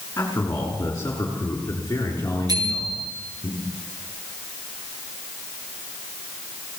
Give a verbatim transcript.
After all, the supper proved a very jolly meal.